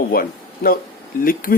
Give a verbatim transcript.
one. Now liquid